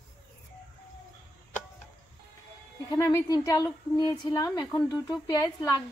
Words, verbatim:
এখানে আমি তিনটা আলু নিয়েছিলাম, এখন দুটো পেঁয়াজ লাগবে।